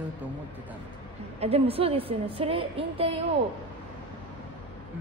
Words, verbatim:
と思ってたんだ。あ、でもそうですよね。それ引退を